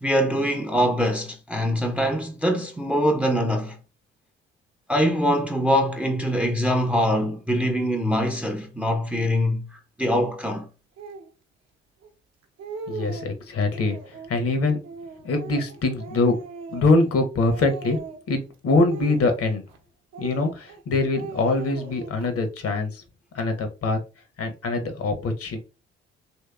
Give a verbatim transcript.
we are doing our best, and sometimes that's more than enough. I want to walk into the exam hall believing in myself, not fearing the outcome. Yes, exactly. And even if these things do, don't go perfectly, it won't be the end. You know, there will always be another chance, another path, and another opportunity.